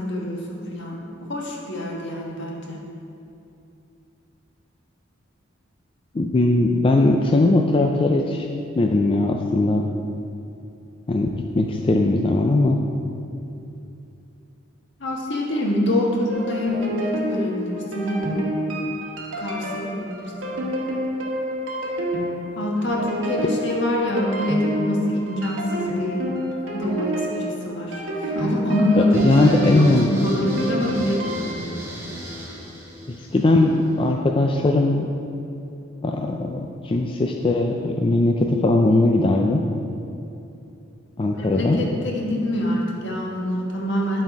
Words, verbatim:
görüyorsun falan. Hoş bir yerdi yani bence. Hmm, Ben sanırım o taraflara hiç gitmedim ya aslında. Yani gitmek isterim bir zaman ama. Tavsiye ederim. Bir doğu turunda hem Midyat'ı görebilirsin hem Kars'ı görebilirsin. Hatta Türkiye'de şey var ya, bilet bulması imkansız bir doğu ekspresi var. Onu, onu da Ya- Yani deneyebiliyor musun? evet. Olabilir ama bilemiyorum. Eskiden arkadaşlarım aa, kimisi işte memleketi falan onunla giderdi Ankara'da. Memlekette gidilmiyor artık ya onunla. Tamamen